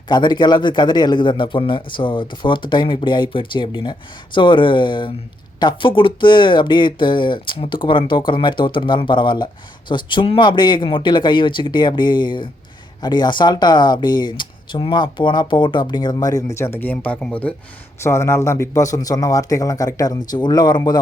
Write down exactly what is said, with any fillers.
கதறி கலது கதறி அழுகுது அந்த பொண்ணு. ஸோ ஃபோர்த்து டைம் இப்படி ஆகி போயிடுச்சு அப்படின்னு. ஸோ ஒரு டஃப்பு கொடுத்து அப்படியே முத்துக்குமரன் தோக்குறது மாதிரி தோற்றுருந்தாலும் பரவாயில்ல. ஸோ சும்மா அப்படியே மொட்டியில் கை வச்சுக்கிட்டே அப்படியே அப்படியே அசால்ட்டாக அப்படி சும்மா போனால் போகட்டும் அப்படிங்கிற மாதிரி இருந்துச்சு அந்த கேம் பார்க்கும்போது. ஸோ அதனால தான் பிக் பாஸ் வந்து சொன்ன வார்த்தைகள்லாம் கரெக்டாக இருந்துச்சு. உள்ளே வரும்போது